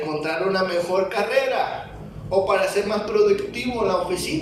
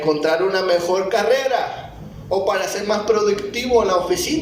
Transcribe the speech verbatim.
encontrar una mejor carrera o para ser más productivo en la oficina.